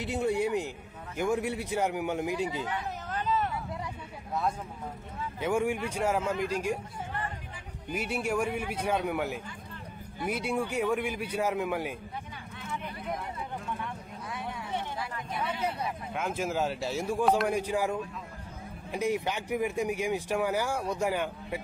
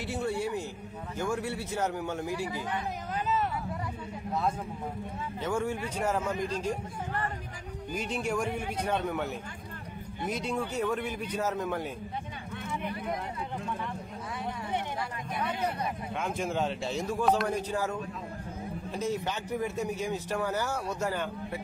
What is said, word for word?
Meeting లో ఏమి ఎవరు పిలిపించినారు మిమ్మల్ని మీటింగ్ కి? ఎవరు పిలిపించినారమ్మా మీటింగ్ కి? మీటింగ్ కి ఎవరు పిలిపించినారు మిమ్మల్ని? మీటింగ్ కి ఎవరు పిలిపించినారు మిమ్మల్ని? రామచంద్రారెడ్డి. ఎందుకోసమని వచ్చినారు అంటే ఈ ఫ్యాక్టరీ పెడితే మీకేమి ఇష్టమానా వద్దనా?